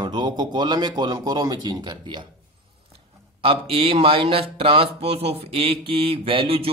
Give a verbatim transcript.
रो को कॉलम में, कॉलम को रो में चेंज कर दिया। अब ए माइनस ट्रांसपोज ऑफ ए की वैल्यू जो